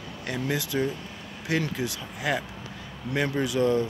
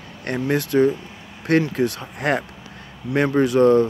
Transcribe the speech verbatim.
and Mister Pincus Happ, members of